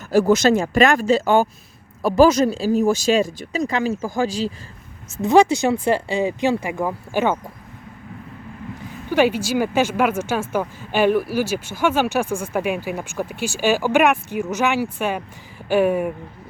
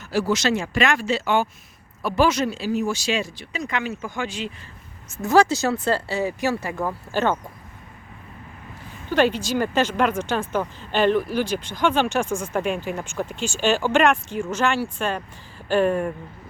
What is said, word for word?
głoszenia prawdy o, o Bożym miłosierdziu. Ten kamień pochodzi z dwa tysiące piątego roku. Tutaj widzimy też bardzo często ludzie przychodzą, często zostawiają tutaj na przykład jakieś obrazki, różańce,